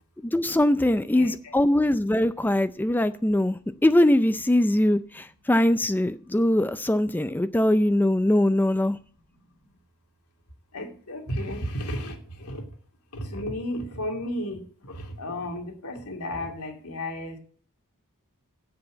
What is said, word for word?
do something. He's always very quiet. He'll be like, no. Even if he sees you trying to do something, he will tell you no, no, no, no. Like, okay, to me, for me, um, the person that I have like the highest